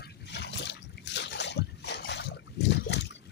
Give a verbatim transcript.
(no speech)